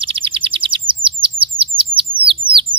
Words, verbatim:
(no speech)